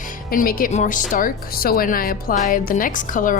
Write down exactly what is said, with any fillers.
and make it more stark, so when I apply the next color